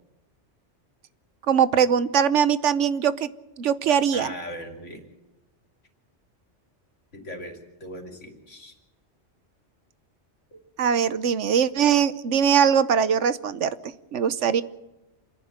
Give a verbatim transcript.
Como preguntarme a mí también yo qué, yo qué haría. A ver, ve. A ver, te voy a decir. A ver, dime, dime, dime algo para yo responderte. Me gustaría.